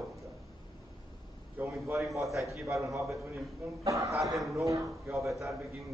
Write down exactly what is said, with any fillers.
که امیدواریم با تکیه بر اونها بتونیم اون طرح نو یا بهتر بگیم